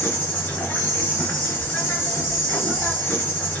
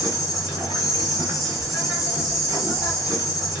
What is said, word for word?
(no speech)